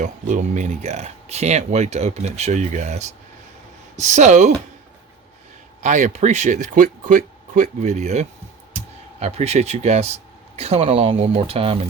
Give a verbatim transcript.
little mini guy. Can't wait to open it and show you guys. So I appreciate this quick quick quick video. I appreciate you guys coming along one more time and